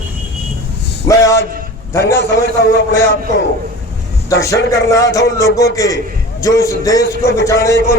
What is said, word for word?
मैं आज धन्य समझता हूँ अपने आप को। दर्शन करना था उन लोगों के जो इस देश को बचाने को